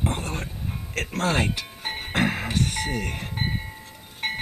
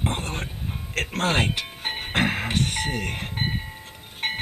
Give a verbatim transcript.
Although it, it might. Let's see.